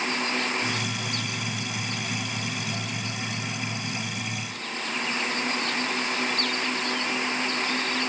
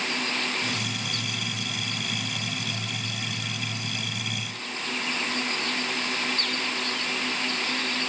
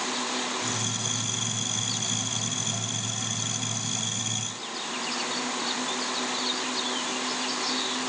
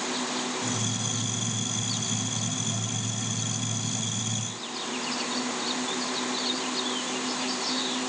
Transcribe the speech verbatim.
(no speech)